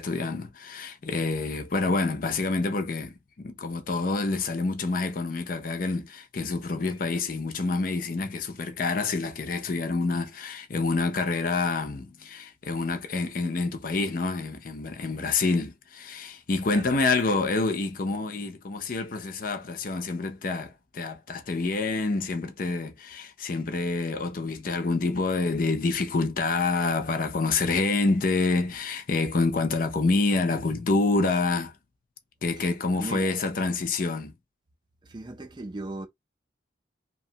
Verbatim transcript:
estudiando. Eh, pero bueno, básicamente porque como todo les sale mucho más económica acá que en, que en sus propios países y mucho más medicina que es súper cara si la quieres estudiar en una, en una carrera en, una, en, en- en tu país, ¿no? En, en Bra- en Brasil. Y cuéntame algo, Edu, ¿y cómo, y cómo ha sido el proceso de adaptación? ¿Siempre te, a- te adaptaste bien? ¿Siempre te, siempre o tuviste algún tipo de, de dificultad para conocer gente, eh, con- en cuanto a la comida, la cultura? ¿Qué, qué- cómo fue Mira, esa transición? fíjate que yo